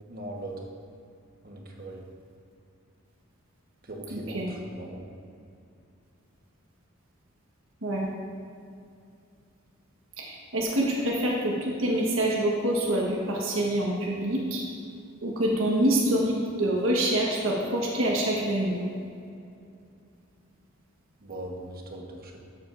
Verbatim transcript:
normalado ano que vem. Pelo que okay. Ouais. Est-ce que tu préfères que tous tes messages vocaux soient vus par Siri en public ou que ton historique de recherche soit projeté à chaque réunion?